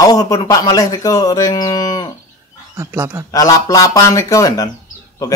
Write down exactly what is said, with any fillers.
Oh, pun Pak malih niku ring lap-lapan. Lap-lapan niku enten.